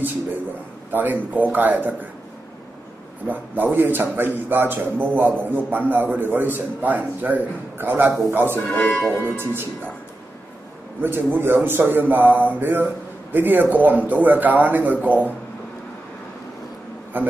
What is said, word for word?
潮嚟㗎，但係你唔過界就得嘅，係嘛？嗱，好似陳偉業啊、長毛啊、黃毓民啊，佢哋嗰啲成班人真係搞拉布搞成，我哋個個都支持㗎。咁政府樣衰啊嘛，你都你啲嘢過唔到嘅，夾硬拎佢過，係咪？